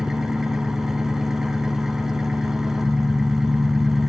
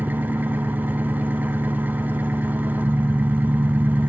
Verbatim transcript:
(no speech)